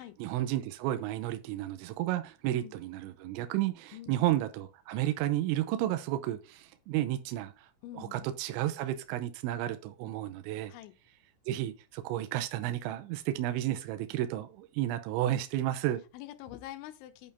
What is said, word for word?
日本人ってすごいマイノリティなので、そこがメリットになる分、逆に日うん。本だとアメリカにいることがすごく、ね、ニッチなうん。他と違う差別化につながると思うので、はい。ぜひそこを生かした何か素敵なビジネスができるといいなと応援しています。ありがとうございます。聞い